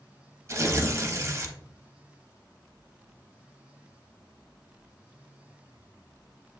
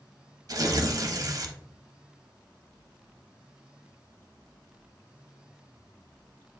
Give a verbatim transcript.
(no speech)